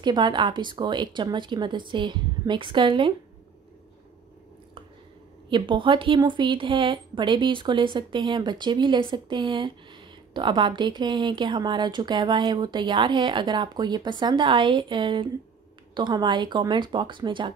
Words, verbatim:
इसके बाद आप इसको एक चम्मच की मदद से मिक्स कर लें। ये बहुत ही मुफीद है, बड़े भी इसको ले सकते हैं, बच्चे भी ले सकते हैं। तो अब आप देख रहे हैं कि हमारा जो कहवा है वो तैयार है। अगर आपको ये पसंद आए तो हमारे कमेंट्स बॉक्स में जा